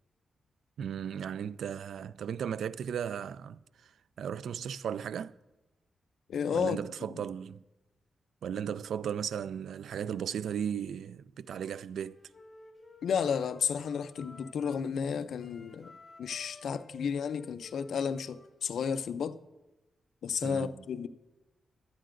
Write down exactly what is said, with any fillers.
امم يعني انت، طب انت لما تعبت كده رحت مستشفى ولا حاجة؟ إيه، ولا انت اه. بتفضل ولا انت بتفضل مثلا الحاجات البسيطة دي بتعالجها في البيت؟ لا لا لا، بصراحة أنا رحت للدكتور رغم إن هي كان مش تعب كبير، يعني كان شوية ألم شو صغير في البطن، بس أنا رحت امم للدكتور.